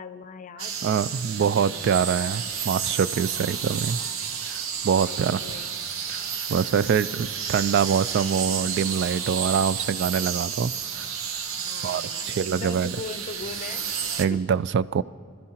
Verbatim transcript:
आ, बहुत प्यारा है, मास्टरपीस है एकदम, बहुत प्यारा। बस ऐसे ठंडा मौसम हो, डिम लाइट हो, आराम से गाने लगा दो और अच्छे लगे बैठे एकदम सबको।